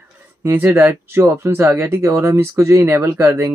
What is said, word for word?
यहीं से डायरेक्ट जो ऑप्शन आ गया, ठीक है, और हम इसको जो इनेबल कर देंगे